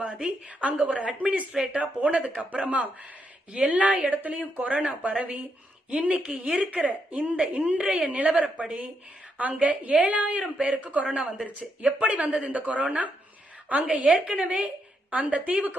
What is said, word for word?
பாதி. அங்க ஒரு அட்மினிஸ்ட்ரேட்டரா போனதுக்கு அப்புறமா எல்லா இடத்துலயும் கொரோனா பரவி இன்னைக்கு இருக்கிற இந்த இன்றைய நிலவரப்படி அங்க ஏழாயிரம் பேருக்கு கொரோனா வந்துருச்சு. எப்படி வந்தது இந்த கொரோனா? அங்க ஏற்கனவே அந்த தீவுக்கு